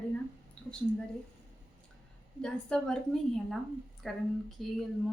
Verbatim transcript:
ना खूप सुंदर आहे. जास्त वर्क नाही याला कारण की